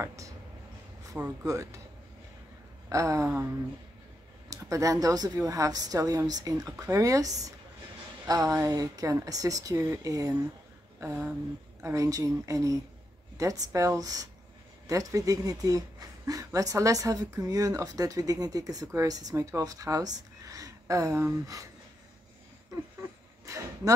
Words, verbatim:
for good. Um, but then those of you who have stelliums in Aquarius, I can assist you in um, arranging any death spells, death with dignity. let's let's have a commune of death with dignity, because Aquarius is my twelfth house. Um, not